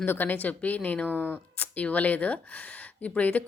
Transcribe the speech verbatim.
అందుకని చెప్పి నేను ఇవ్వలేదు. ఇప్పుడైతే